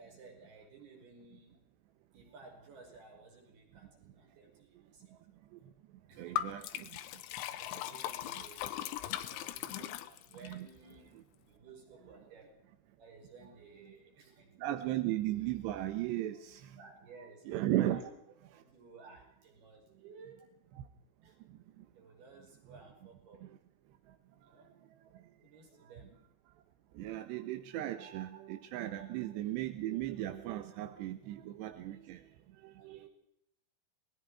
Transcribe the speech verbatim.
I said I didn't even, in fact, trust I wasn't even counting on them to even see through. Exactly. When you do scope on them, that is when they, That's when they deliver. Yes. yes, Yeah, right. do ah, they must, they will just go and fuck up. Uh, kudos to them. Yeah, they, they tried, sha. They tried. At least they made they made their fans happy the, over the weekend.